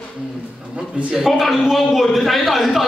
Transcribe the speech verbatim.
kó kálukú wọn wo ìdẹ́ta yín náà yín náà.